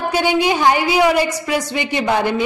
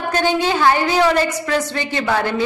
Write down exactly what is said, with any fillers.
बात करेंगे हाईवे और एक्सप्रेसवे के बारे में।